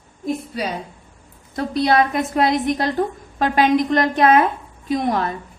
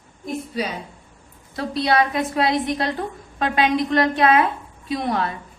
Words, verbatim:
Square. तो P R का square is equal to perpendicular क्या है, क्यू आर।